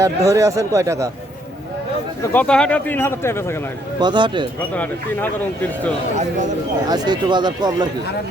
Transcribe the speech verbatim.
আর ধরে আছেন কয় টাকা? গত হাটে তিন হাজার টাকা বেচা কেনা। গত হাটে গত হাটে তিন হাজার উনত্রিশ। আজকে একটু বাজার কম নাকি?